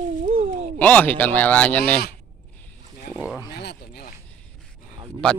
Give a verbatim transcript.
Oh, ikan melahnya nih. Wah. Empat